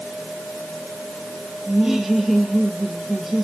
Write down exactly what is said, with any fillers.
(no speech)